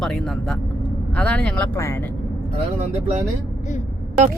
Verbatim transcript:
പറയും നന്ദ. അതാണ് ഞങ്ങളെ പ്ലാന്. അതാണ് നന്ദ പ്ലാന്.